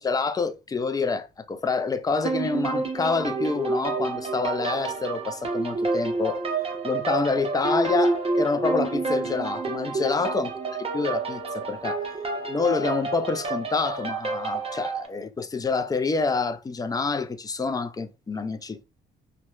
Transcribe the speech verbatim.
gelato, ti devo dire, ecco, fra le cose che mi mancava di più, no, quando stavo all'estero, ho passato molto tempo lontano dall'Italia, erano proprio la pizza e il gelato, ma il gelato ancora di più della pizza, perché noi lo diamo un po' per scontato, ma cioè, queste gelaterie artigianali che ci sono anche nella mia città,